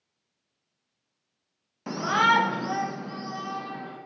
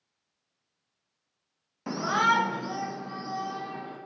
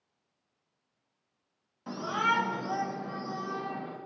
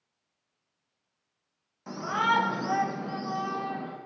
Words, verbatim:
(no speech)